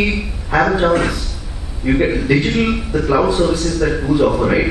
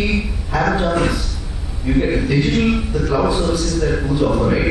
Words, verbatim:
have a choice. You get digital, the cloud services that tools offer, right?